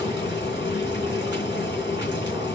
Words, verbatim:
(no speech)